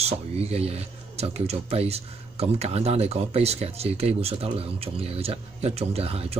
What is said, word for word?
水嘅嘢就叫做 base。咁簡單嚟講 ，base 其實基本上得兩種嘢嘅啫，一種就係鞋裝。